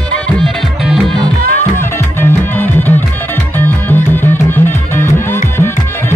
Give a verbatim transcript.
(no speech)